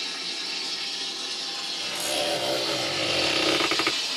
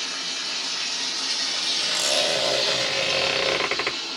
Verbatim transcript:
(no speech)